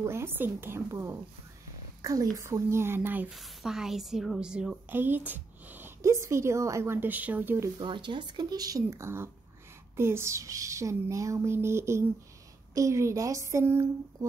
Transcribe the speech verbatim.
u ét in Campbell, California nine five zero zero eight. This video I want to show you the gorgeous condition of this Chanel Mini in iridescent